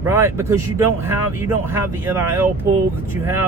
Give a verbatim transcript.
right? Because you don't have you don't have the N I L pool that you have